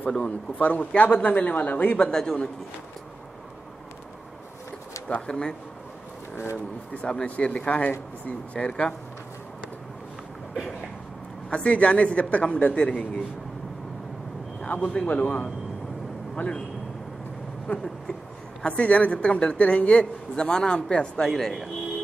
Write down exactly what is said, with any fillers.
फलून कुफारों को क्या बदला मिलने वाला, वही बदला जो उन्होंने किया। तो आखिर में मुफ्ती साहब ने शेर लिखा है किसी शायर का, हंसे जाने से जब तक हम डरते रहेंगे। आप बोलते हैं बोलो हाँ हंसे जाने जब तक हम डरते रहेंगे, ज़माना हम पे हंसता ही रहेगा।